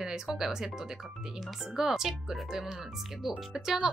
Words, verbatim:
今回はセットで買っていますが、チェックルというものなんですけど、こちらの